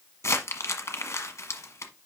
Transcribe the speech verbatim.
(no speech)